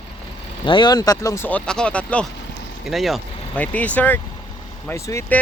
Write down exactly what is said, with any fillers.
Ngayon, tatlong suot ako, tatlo. Tingnan nyo. May t-shirt, may sweater.